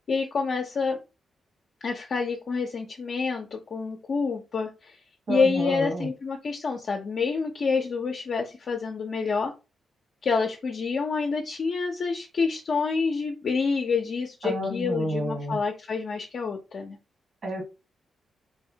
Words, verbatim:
E aí começa a ficar ali com ressentimento, com culpa, e aí era Aham. sempre uma questão, sabe, mesmo que as duas estivessem fazendo o melhor que elas podiam, ainda tinha essas questões de briga, disso, de aquilo, de uma Aham. falar que faz mais que a outra, né. É.